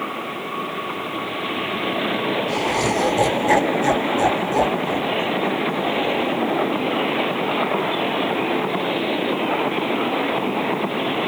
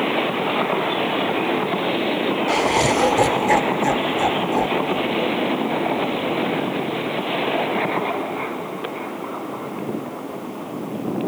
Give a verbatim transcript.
(no speech)